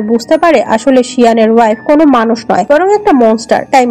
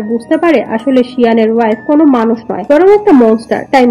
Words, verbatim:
বুঝতে পারে আসলে শিয়ানের ওয়াইফ কোনো মানুষ নয়, বরং একটা মনস্টার। তাই